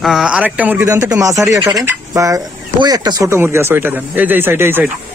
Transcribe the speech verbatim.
আর একটা মুরগি দেন তো একটু মাঝারি আকারে, বা ওই একটা ছোট মুরগি আছে ওইটা দেন, এই যে এই সাইড এই সাইড